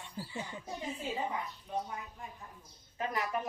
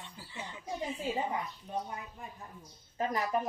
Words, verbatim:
ได้จังซี่ได้ป่ะรอไหว้ไหว้พระอยู่ตัดหน้าตัด